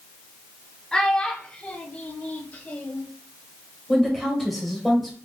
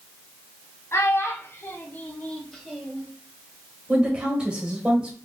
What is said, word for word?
I actually need to. When the Countess has once